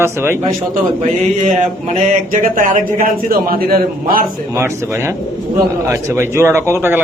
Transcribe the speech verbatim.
আছে ভাই ভাই শতভাগ ভাই এই মানে এক জায়গাতে আরেক জায়গায় আনছি তো মাদিরারে মারছে মারছে ভাই। হ্যাঁ আচ্ছা ভাই জোড়াটা কত টাকা